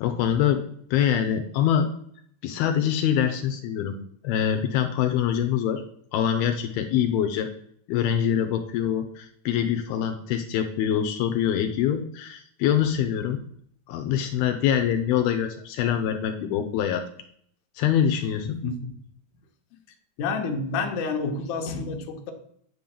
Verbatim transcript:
O konuda böyle ama bir sadece şey dersini seviyorum. Ee, bir tane Python hocamız var. Alan gerçekten iyi bir hoca. Öğrencilere bakıyor, birebir falan test yapıyor, soruyor, ediyor. Bir onu seviyorum. Onun dışında diğerlerini yolda görsem selam vermem gibi okul hayatım. Sen ne düşünüyorsun? Yani ben de yani okulda aslında çok da